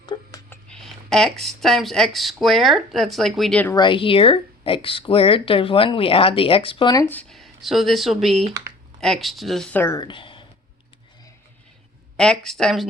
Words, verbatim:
X times x squared, that's like we did right here. X squared times one, we add the exponents. So this will be x to the third. X times